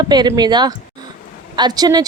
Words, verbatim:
పేరు మీద అర్చన